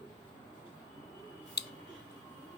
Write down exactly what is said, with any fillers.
(no speech)